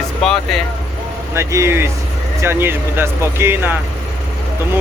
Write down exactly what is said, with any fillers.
спати. Надіюсь, ця ніч буде спокійна. Тому